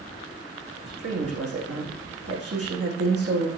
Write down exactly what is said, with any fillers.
Strange, was it not? That she should have been so